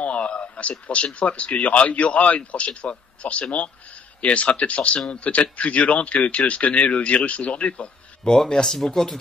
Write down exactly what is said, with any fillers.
à cette prochaine fois, parce qu'il y aura, il y aura une prochaine fois, forcément, et elle sera peut-être forcément peut-être plus violente que, que ce que n'est le virus aujourd'hui, quoi. Bon, merci beaucoup en tout